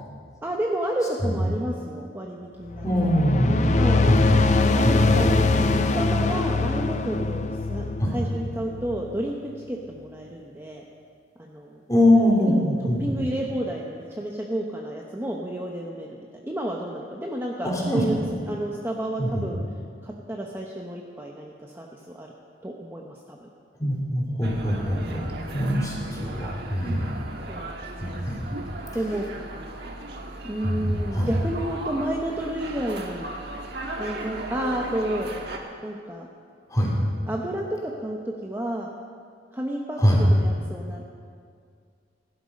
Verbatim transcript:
あ、でもあるとこもありますよ、割引になる。うん。だからワンボトルさ最初に買うとドリンクチケットもらえるんで、あのあトッピング入れ放題のめちゃめちゃ豪華なやつも無料で飲めるみたい。今はどうなのか。でもなんあ、かそういうあのスタバは多分買ったら最初の一杯何かサービスはあると思います、多分。うんうんうんうんでも、うーん、逆に言うとマイボトル以外に、あの、あ、あと、なんか、はい。油とか買うときは、紙パックはい。のやつをな